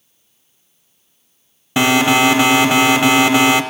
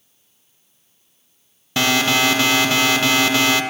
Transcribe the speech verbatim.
(no speech)